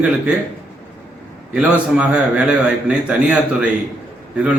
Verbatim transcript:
பெண்களுக்கு இலவசமாக வேலை வாய்ப்பினை தனியார் துறை நிறுவனம்